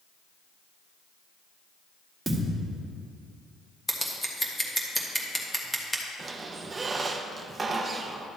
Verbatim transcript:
(no speech)